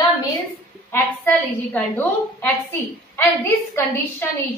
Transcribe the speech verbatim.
means X L is equal to X C, and this condition is